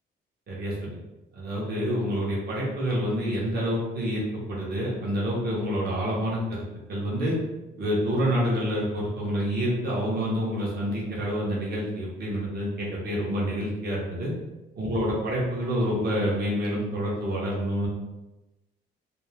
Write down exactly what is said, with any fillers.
சரியா சொன்னீங்க. அதாவது உங்களுடைய படைப்புகள் வந்து எந்த அளவுக்கு ஈர்க்கப்படுது, அந்த அளவுக்கு உங்களோட ஆழமான கருத்துக்கள் வந்து வெ தூர நாடுகள்ல இருக்க ஒருத்தவங்கள ஈர்த்து, அவங்க வந்து உங்கள சந்திக்கிற அளவு அந்த நிகழ்ச்சி எப்படி நடந்ததுன்னு கேட்கப்பயே ரொம்ப நெகிழ்ச்சியா இருந்தது. உங்களோட படைப்புகளும் ரொம்ப மேன்மேலும் தொடர்ந்து வளரணும்னு